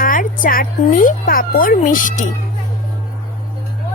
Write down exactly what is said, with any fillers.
আর চাটনি, পাঁপড়, মিষ্টি।